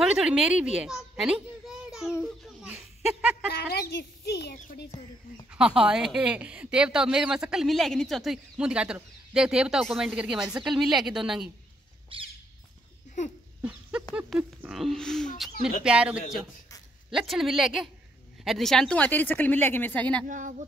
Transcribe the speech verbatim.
थोड़ी थोड़ी मेरी भी है, है नी? तारा जिससी है थोड़ी थोड़ी। हाय ते बताओ मेरी में शक्ल मिले कि नहीं? चौथी मुंह दिखाते रहो, देख ते बताओ कमेंट करके हमारी शक्ल मिले कि दोनों की। मेरे प्यारो बच्चों लक्षण मिले के? अरे निशान तू तेरी शक्ल मिले कि मेरे साथ ना?